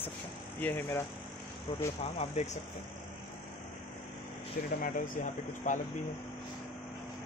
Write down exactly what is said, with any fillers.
सकते। ये है मेरा टोटल फार्म, आप देख सकते हैं। चेरी टमाटोस, यहाँ पे कुछ पालक भी है।